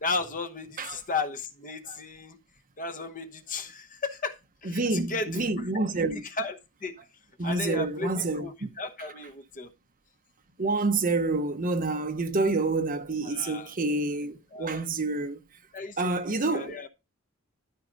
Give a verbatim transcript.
That was what made you to start hallucinating. That's what made you to, to V get V one depressed. zero You can't stay. one And then you're zero one blaming zero COVID. How can we even tell? one zero. No, now you've done your own, Abby. It's okay. One zero. Are you Uh, saying you this know, career?